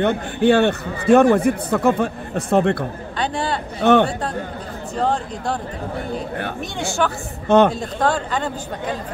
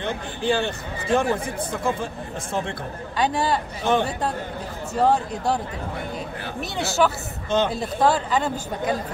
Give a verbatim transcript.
هي اختيار وزيرة الثقافة السابقة. أنا حضرتك آه. اختيار إدارة الكلية، مين الشخص آه. اللي اختار؟ أنا مش بتكلم في